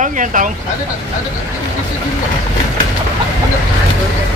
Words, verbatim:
Đón gian Tùng.